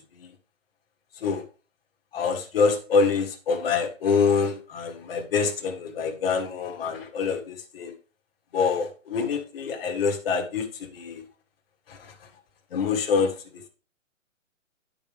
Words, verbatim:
to be. So I was just always on my own, and my best friend was my grandmom and all of these things. But immediately I lost her due to the emotions, to the